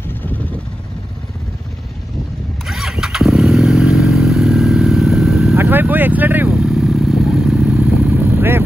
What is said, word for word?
అటువైపు పోయి ఎక్సలేటర్ ఇవ్వు రేపు